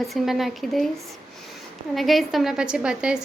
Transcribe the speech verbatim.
મશીનમાં નાખી દઈશ અને ગાઈસ તમને પછી બતાવીશ